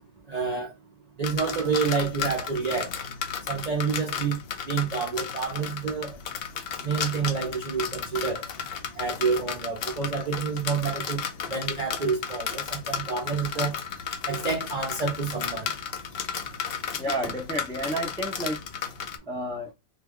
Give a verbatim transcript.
uh, this is not the way like you have to react. Sometimes you just be being calm. Your calm is the main thing like you should consider at your own work because everything is not negative when you have to respond. But sometimes calmness is the exact answer to someone. Yeah, definitely. And I think like uh,